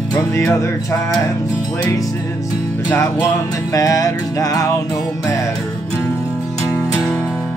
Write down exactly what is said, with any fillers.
from the other times and places. There's not one that matters now, no matter